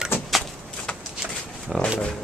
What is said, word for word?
All right.